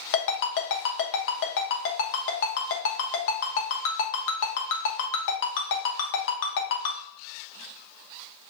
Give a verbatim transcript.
(no speech)